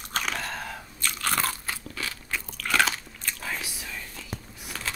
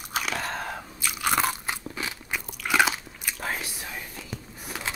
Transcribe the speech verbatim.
um, by servings.